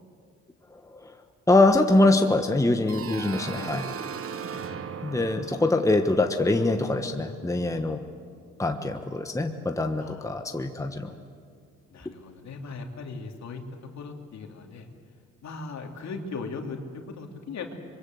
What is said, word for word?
ああ、それは友達とかですね。友人友人ですね、はい。で、そこだえっと、だちか恋愛とかでしたね。恋愛の関係のことですね。ま、旦那とかそういう感じの。なるほどね。まあ、やっぱりそういったところっていうのはね、まあ、空気を読むっていうことも時には